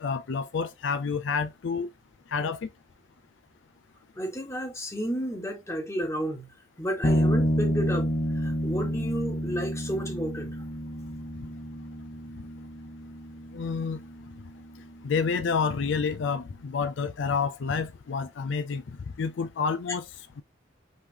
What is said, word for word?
uh, bluffers. Have you had to had of it? I think I've seen that title around, but I haven't picked it up. What do you like so much about it? Mm, the way they are really uh, but the era of life was amazing. You could almost